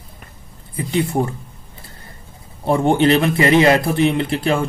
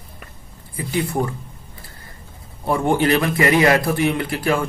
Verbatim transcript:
चौरासी और वो ग्यारह कैरी आया था, तो ये मिलके क्या हो